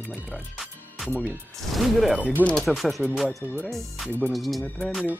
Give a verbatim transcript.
найкраще. Тому він. Ну і Гереро. Якби не оце все, що відбувається з Герею, якби не зміни тренерів,